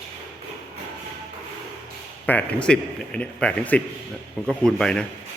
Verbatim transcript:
แปดถึงสิบเนี่ยอันนี้แปดถึงสิบมันก็คูณไปนะ